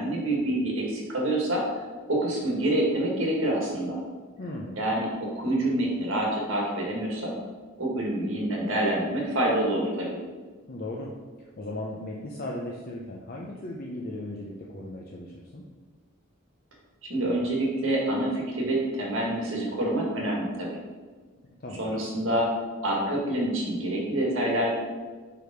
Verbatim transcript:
önemli bir bilgi eksik kalıyorsa o kısmı geri eklemek gerekir aslında. Hımm. Yani okuyucu metni rahatça takip edemiyorsa o bölümü yeniden değerlendirmek faydalı olur tabii. Doğru. O zaman metni sadeleştirirken hangi tür bilgileri öncelikle korumaya çalışırsın? Şimdi öncelikle ana fikri ve temel mesajı korumak önemli tabii. Tamam. Sonrasında arka plan için gerekli detaylar